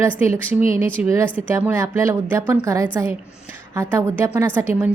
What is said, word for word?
असते, लक्ष्मी येण्याची वेळ असते, त्यामुळे आपल्याला उद्यापन करायचं आहे. आता उद्यापनासाठी म्हणजे